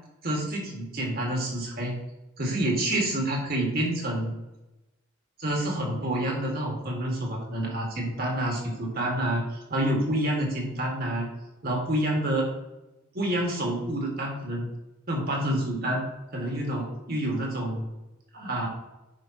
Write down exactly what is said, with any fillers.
这是挺简单的食材，可是也确实它可以变成真的是很多样的那种烹饪手法，可能啊煎蛋啊、水煮蛋啊，然后有不一样的煎蛋呐、然后不一样的不一样熟度的蛋，可能那种半成熟蛋，可能又那种又有那种啊